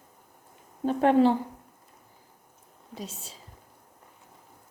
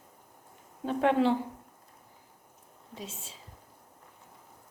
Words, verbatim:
Напевно, десь